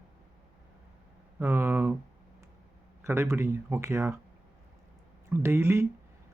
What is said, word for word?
கடைபிடிங்க. ஓகேயா? டெய்லி